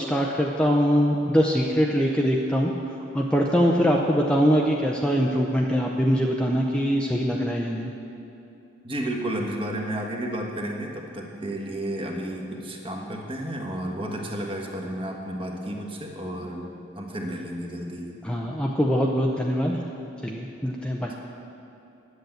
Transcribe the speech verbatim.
Start करता हूँ, the secret लेके देखता हूँ और पढ़ता हूँ, फिर आपको बताऊँगा कि कैसा इम्प्रूवमेंट है। आप भी मुझे बताना कि सही लग रहा है या नहीं। जी, बिल्कुल, हम इस बारे में आगे भी बात करेंगे, तब तक के लिए अभी कुछ काम करते हैं और बहुत अच्छा लगा इस बारे में आपने बात की मुझसे और हम फिर मिलेंगे जल्दी ही। हाँ, आपको बहुत-बहुत धन्यवाद। चलिए, मिलते हैं, बाय।